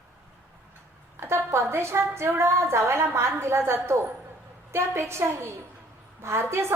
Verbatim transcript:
आता परदेशात जेवढा जावायला मान दिला जातो त्यापेक्षाही भारतीय